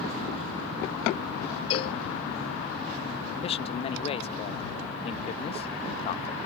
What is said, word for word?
Efficient in many ways, but thank goodness, not.